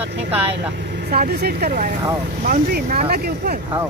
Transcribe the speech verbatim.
Kayla साधु set करवाया boundary नाला के ऊपर।